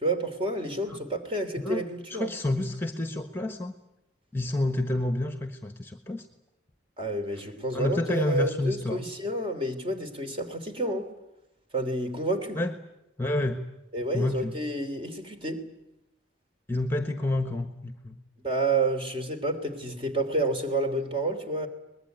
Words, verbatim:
Tu vois, parfois, les gens ne sont pas prêts à accepter la Non, je crois qu'ils culture. sont juste restés sur place, hein. Ils sont été tellement bien, je crois qu'ils sont restés sur place. Ah, mais je pense On a vraiment peut-être qu'il pas y la même a version de deux l'histoire. stoïciens, mais tu vois, des stoïciens pratiquants, hein. Enfin, des convaincus. Ouais, ouais, ouais. Et ouais, ils ont Convaincu. été exécutés. Ils n'ont pas été convaincants, du coup. Bah, je sais pas, peut-être qu'ils étaient pas prêts à recevoir la bonne parole, tu vois.